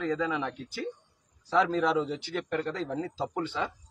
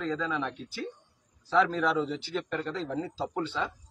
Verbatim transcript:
ఏదైనా నాకు ఇచ్చి సార్ మీరు ఆ రోజు వచ్చి చెప్పారు కదా ఇవన్నీ తప్పులు సార్